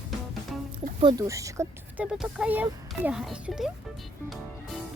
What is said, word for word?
Подушечка в тебе така є. Лягай сюди.